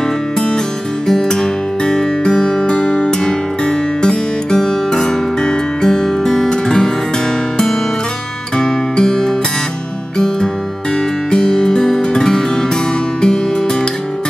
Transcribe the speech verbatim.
(no speech)